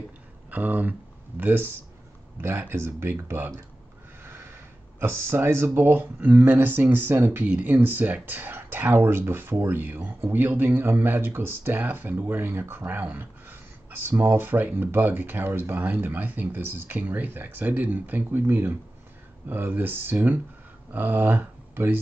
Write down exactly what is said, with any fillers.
Um, this, that is a big bug. A sizable, menacing centipede insect towers before you, wielding a magical staff and wearing a crown. A small, frightened bug cowers behind him. I think this is King Wraithax. I didn't think we'd meet him uh, this soon, uh, but he's